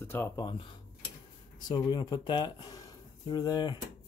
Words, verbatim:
the top on. So we're going to put that through there.